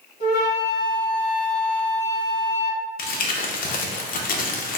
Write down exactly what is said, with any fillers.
(no speech)